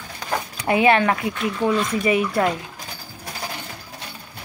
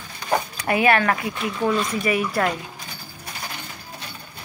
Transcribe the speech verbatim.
Ayan, nakikigulo si Jay Jay.